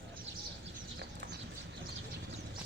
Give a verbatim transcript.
(no speech)